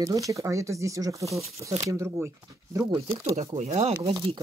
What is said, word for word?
Рядочек, а это здесь уже кто-то совсем другой. Другой. Ты кто такой? А, Гвоздика.